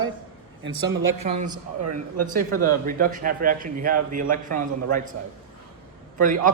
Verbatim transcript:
and some electrons, or let's say for the reduction half reaction, you have the electrons on the right side. For the